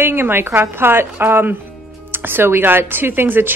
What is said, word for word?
in my crock pot. Um, so we got two things of